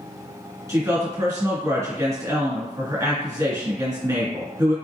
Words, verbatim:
She felt a personal grudge against Eleanor for her accusation against Mabel, who